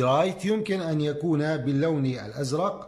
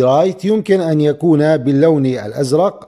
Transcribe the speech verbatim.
رايت يمكن أن يكون باللون الأزرق